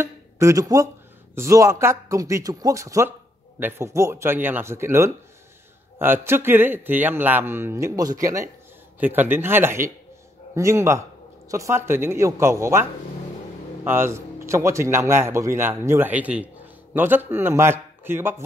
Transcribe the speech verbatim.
từ Trung Quốc do các công ty Trung Quốc sản xuất để phục vụ cho anh em làm sự kiện lớn. À, trước kia đấy thì em làm những bộ sự kiện đấy thì cần đến hai đẩy, nhưng mà xuất phát từ những yêu cầu của bác à, trong quá trình làm nghề, bởi vì là nhiều đẩy thì nó rất là mệt khi các bác